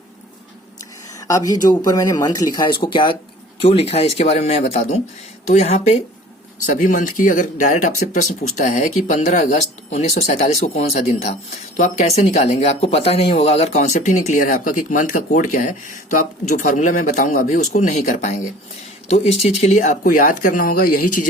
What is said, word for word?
अब ये जो ऊपर मैंने मंथ लिखा है इसको क्या क्यों लिखा है इसके बारे में मैं बता दूं। तो यहाँ पे सभी मंथ की अगर डायरेक्ट आपसे प्रश्न पूछता है कि पंद्रह अगस्त उन्नीस सौ सैंतालीस को कौन सा दिन था, तो आप कैसे निकालेंगे, आपको पता नहीं होगा, अगर कॉन्सेप्ट ही नहीं क्लियर है आपका कि मंथ का कोड क्या है, तो आप जो फॉर्मूला मैं बताऊंगा अभी उसको नहीं कर पाएंगे। तो इस चीज के लिए आपको याद करना होगा, यही चीजें